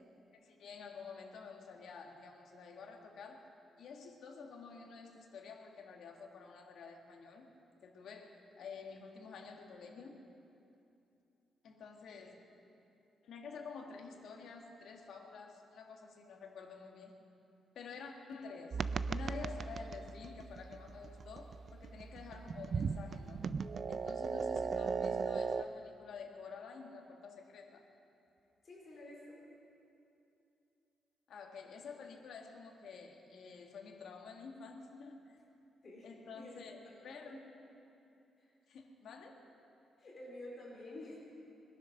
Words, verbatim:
que si bien en algún momento me gustaría, digamos, si la llego a retocar. Y es chistoso cómo vino esta historia porque en realidad fue para una tarea de español que tuve en mis últimos años de colegio. Entonces, tenía que hacer como tres historias, tres fábulas, una cosa así, no recuerdo muy bien. Pero eran tres. Una de ellas era del delfín, que fue la que más me gustó, porque tenía que dejar como un mensaje, ¿no? Entonces, no sé si tú has visto esta película de Coraline, La Puerta Secreta. Sí, sí, lo he visto. Ah, ok. Esa película es como que eh, fue mi trauma en la infancia. Sí, el mío Entonces, también. pero, ¿vale? El mío también.